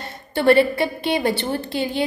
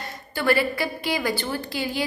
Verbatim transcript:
तो मरकब के वजूद के लिए